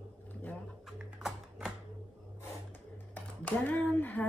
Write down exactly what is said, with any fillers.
Ja. Dan